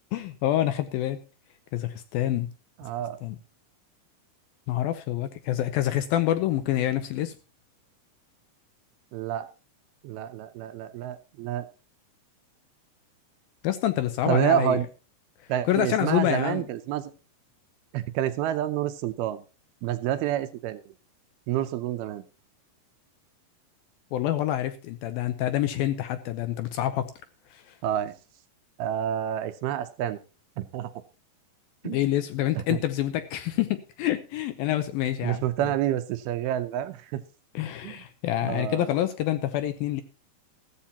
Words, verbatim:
هو انا خدت بالي. كازاخستان. اه. كازاخستان. ما اعرفش والله. كازا... كازاخستان برضو ممكن هي نفس الاسم. لا لا لا لا لا لا لا. يا اسطى انت بتصعب طب عليا هي هو عليا. ده كل ده عشان اسمها عزوبه يا زمان، عم. كان اسمها ز... كان اسمها زمان نور السلطان، بس دلوقتي ليها اسم تاني. نور السلطان زمان. والله ولا عرفت انت ده، انت ده مش هنت حتى، ده انت بتصعبها اكتر. اه. آه اسمها استانا. ايه الاسم ده؟ انت انت بذمتك. انا بس ماشي يا مش عم. مقتنع بيه بس شغال، فاهم؟ يعني كده اه. خلاص، كده انت فرق اتنين.